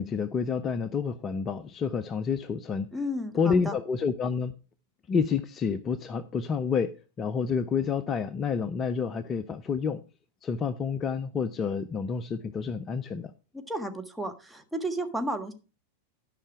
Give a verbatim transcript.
记的硅胶袋呢都会环保，适合长期储存。嗯，玻璃和好的。不锈钢呢一起洗不串不串味，然后这个硅胶袋啊耐冷耐热，还可以反复用，存放风干或者冷冻食品都是很安全的。哎，这还不错。那这些环保容